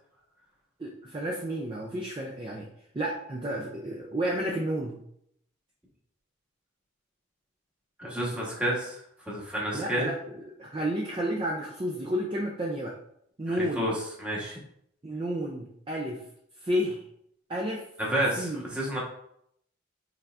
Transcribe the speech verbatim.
فناس مين؟ ما هو فيش فن... يعني لا انت وقع منك النون. خصوص فاسكاس لا فاناسكال. لا خليك خليك عند خصوص دي، خد الكلمة التانية بقى. نون خيتوس ماشي. نون ألف ف ألف نفاس س. خصيصنا.